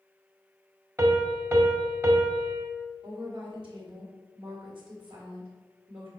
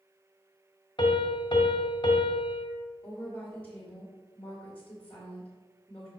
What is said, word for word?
Over by the table, Margaret stood silent, motionless.